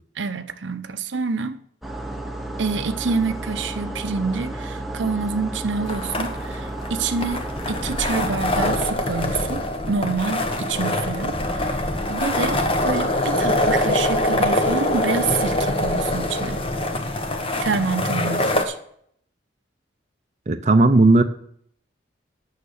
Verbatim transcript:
Evet kanka. Sonra e, iki yemek kaşığı pirinci kavanozun içine alıyorsun. İçine iki çay bardağı su koyuyorsun. Normal içme suyu. Bir de böyle bir tatlı kaşığı kadar falan beyaz sirke koyuyorsun içine. Fermante olması için. E, tamam bunlar